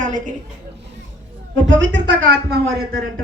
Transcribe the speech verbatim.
पवित्रता का आत्मा हमारे अंदर